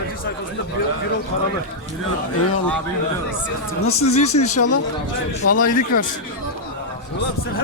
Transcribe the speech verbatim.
sayfasında Birol Karalı. Eyvallah. Abi biliyorum. Nasılsınız, iyisiniz inşallah? Allah iyilik versin.